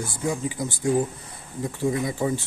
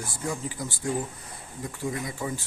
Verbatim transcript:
Zbiornik tam z tyłu, do który na końcu